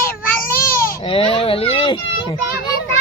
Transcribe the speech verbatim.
Bali. Eh, Bali.